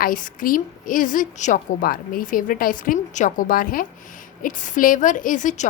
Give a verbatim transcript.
Ice cream is chocobar, मेरी favourite ice cream chocobar है। It's flavour is